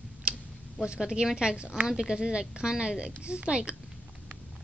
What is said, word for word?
what's called the gamer tags on, because it's like kind of like just like